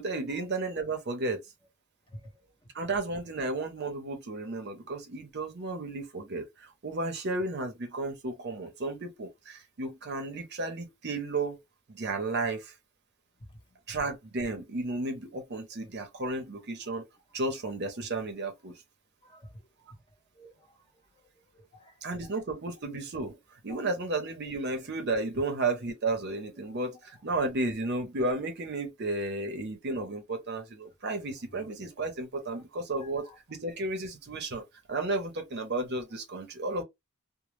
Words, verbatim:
tell you, the internet never forgets. And that's one thing I want more people to remember, because it does not really forget. Oversharing has become so common. Some people, you can literally tailor their life, track them, you know, maybe up until their current location just from their social media post. And it's not supposed to be so. Even as much as maybe you might feel that you don't have haters or anything, but nowadays, you know, people are making it uh, a thing of importance. You know, privacy, privacy is quite important because of what, the security situation. And I'm not even talking about just this country. All of